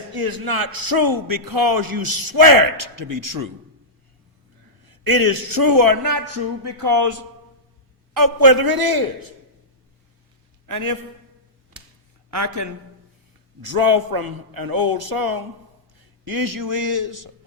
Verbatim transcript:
is not true because you swear it to be true. It is true or not true because of whether it is. And if I can draw from an old song, is you is